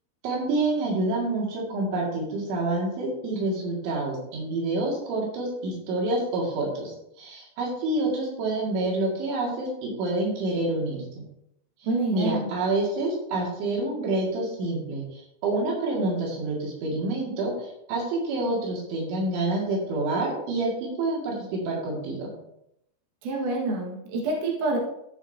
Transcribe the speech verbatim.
También ayuda mucho compartir tus avances y resultados en videos cortos, historias o fotos. Así otros pueden ver lo que haces y pueden querer unirse. Buena Mira, idea. a veces hacer un reto simple o una pregunta sobre tu experimento hace que otros tengan ganas de probar y así pueden participar contigo. Qué bueno. ¿Y qué tipo